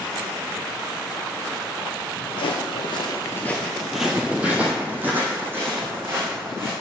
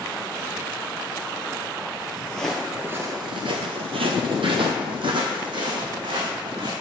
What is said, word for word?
(no speech)